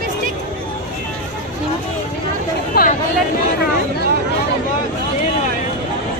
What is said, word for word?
पागल